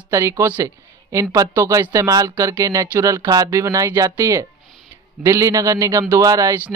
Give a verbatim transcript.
तरीकों से इन पत्तों का इस्तेमाल करके नेचुरल खाद भी बनाई जाती है। दिल्ली नगर निगम द्वारा इस